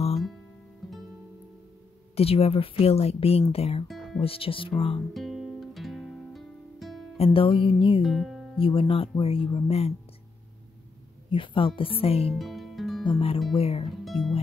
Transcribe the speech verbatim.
wrong? Did you ever feel like being there was just wrong? And though you knew you were not where you were meant, you felt the same no matter where you went.